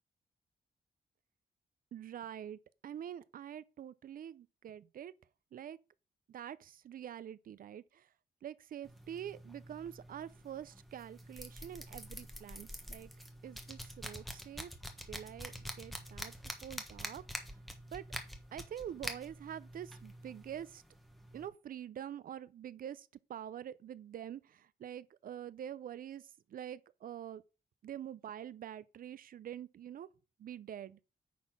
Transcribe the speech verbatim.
Right. I mean, I totally get it. Like, that's reality, right? Like, safety becomes our first calculation in every plan. Like, is this road safe? Will I get that before dark? But I think boys have this biggest, you know, freedom or biggest power with them. Like, uh, their worries, like, uh, their mobile battery shouldn't, you know, be dead.